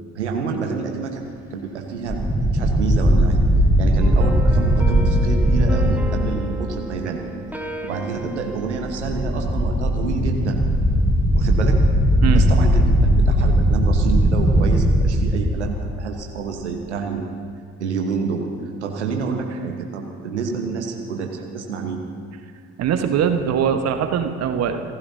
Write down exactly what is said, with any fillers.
هي عموما الاغاني القديمه كان كان بيبقى فيها مش عارف ميزه ولا عيب. يعني كان الاول بيبقى فيها مقدمه موسيقيه كبيره قوي قبل المطرب ما يغني، وبعد كده تبدا الاغنيه نفسها اللي هي اصلا وقتها طويل جدا، واخد بالك؟ مم. بس طبعا كان الكلام بتاعها بيبقى كلام رصين كده وكويس، ما بيبقاش فيه اي كلام هلس خالص زي بتاع اليومين دول. طب خليني اقول لك حاجه، طب بالنسبه للناس الجداد تسمع مين؟ الناس الجداد هو صراحه هو